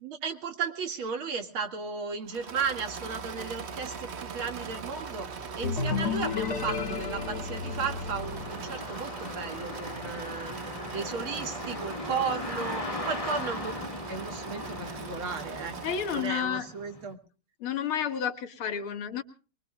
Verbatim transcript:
No, è importantissimo, lui è stato in Germania, ha suonato nelle orchestre più grandi del mondo e insieme a lui abbiamo fatto nell'Abbazia di Farfa un concerto molto bello con eh, dei solisti, col corno. Poi il corno è uno strumento particolare, eh. Eh, io non, Non è uno strumento... non ho mai avuto a che fare con... non-